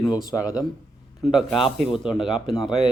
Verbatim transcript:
സ്വാഗതം. കണ്ടോ കാപ്പി പൂത്തുണ്ട്. കാപ്പി നിറയെ